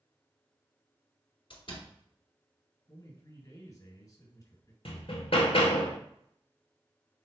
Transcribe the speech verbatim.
"Only three days, eh?" said Mister Pickwick.